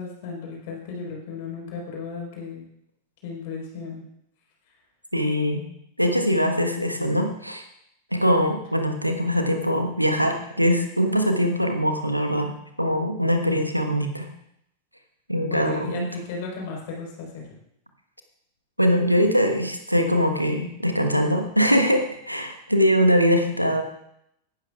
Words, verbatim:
tan ricas que yo creo que uno nunca ha probado, qué, qué impresión. Sí, de hecho, si vas es eso, ¿no? Es como, bueno, tienes como pasatiempo viajar, que es un pasatiempo hermoso, la verdad. Es como una experiencia única en Bueno, cada ¿y a ti momento. qué es lo que más te gusta hacer? Bueno, yo ahorita estoy como que descansando. He tenido una vida agitada